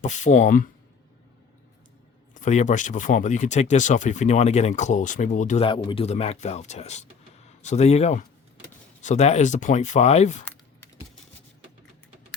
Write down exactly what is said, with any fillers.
perform, for the airbrush to perform. But you can take this off if you want to get in close. Maybe we'll do that when we do the Mac valve test. So there you go. So that is the point five.